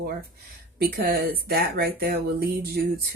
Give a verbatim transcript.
for, because that right there will lead you